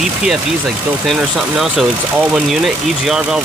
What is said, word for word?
E P F E is like built in or something now, so it's all one unit. E G R valve